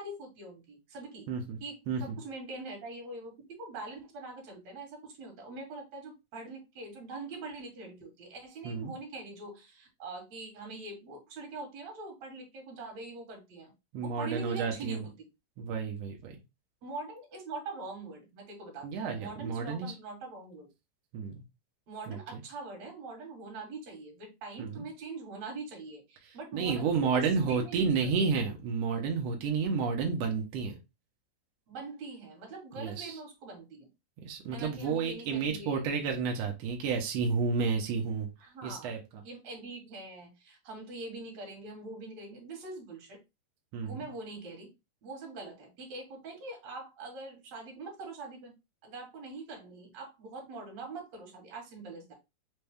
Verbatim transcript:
तारीफ होती है उनकी सबकी कि सब कुछ मेंटेन रहता है, ये वो ये वो क्योंकि वो बैलेंस बना के चलते हैं ना, ऐसा कुछ नहीं होता। और मेरे को लगता है जो पढ़ लिख के, जो ढंग की पढ़ी लिखी लड़की होती है, ऐसी नहीं, वो नहीं कह रही जो आ, कि हमें ये वो कुछ लड़कियां होती है ना जो पढ़ लिख के कुछ ज्यादा ही वो करती हैं, वो पढ़ी मॉडर्न हो लिखी अच्छी जाती नहीं हूँ। होती। वही वही वही modern is not a wrong word, मैं तेरे को बताती या हूँ, या modern is not a मॉडर्निश। Not a wrong word. Modern okay अच्छा वर्ड है, मॉडर्न होना भी चाहिए, विद टाइम तुम्हें चेंज होना भी चाहिए, बट नहीं, वो मॉडर्न मॉडर्न इस वे में होती नहीं नहीं चाहिए। है, मॉडर्न होती नहीं है, मॉडर्न बनती हैं। बनती है मतलब गलत यस वे में उसको बनती है, यस, है ना, मतलब कि वो हमें ये एक नहीं करनी इमेज चाहिए। पोर्ट्रे करना चाहती हैं कि ऐसी हूँ मैं, ऐसी हूँ, इस हाँ, टाइप का। ये एलीट है, हम तो ये भी नहीं करेंगे, हम वो भी नहीं करेंगे, दिस इज बुलशिट। वो मैं हम्म वो नहीं कह रही, वो सब गलत है। ठीक है, एक होता है कि आप अगर शादी मत करो, शादी पे अगर आपको नहीं करनी, आप बहुत मॉडर्न हो, आप मत करो शादी, एज सिंपल एज दैट।